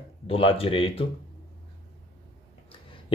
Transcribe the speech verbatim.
do lado direito.